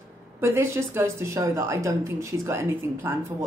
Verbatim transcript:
But this just goes to show that I don't think she's got anything planned for what